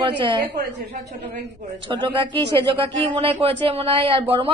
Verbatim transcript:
ছোট কাকি সেজ কাকি মনে হয় করেছে মনে হয়, আর বড় মা